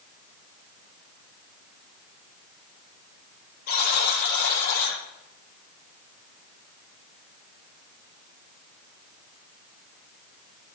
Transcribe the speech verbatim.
(no speech)